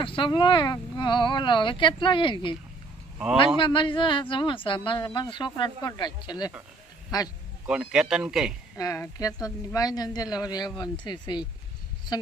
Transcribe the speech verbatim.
સબલો ઓલો કેટલા છે કે મારી મારી સમસ્યા મારા છોકરાને કોન્ટ્રાક્ટ છે લે હા કોણ કેતન કે હા કેતન બાઈ ને દેલા રે વન છે